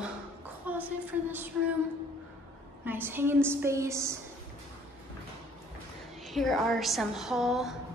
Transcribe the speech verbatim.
Closet for this room. Nice hanging space. Here are some haul